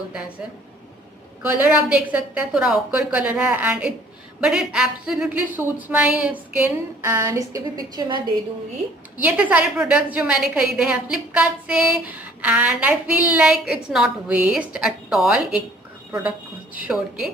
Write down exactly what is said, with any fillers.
बोलते हैं इसे। कलर आप देख सकते हैं, थोड़ा ऑकर कलर है and it but it absolutely suits my skin and इसके भी पिक्चर मैं दे दूंगी। ये थे सारे प्रोडक्ट्स जो मैंने खरीदे हैं फ्लिपकार्ट से and I feel like it's not waste at all एक प्रोडक्ट को छोड़ के।